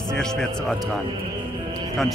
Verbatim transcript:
Sehr schwer zu ertragen. Ganz